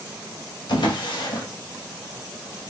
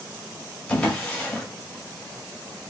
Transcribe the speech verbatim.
(no speech)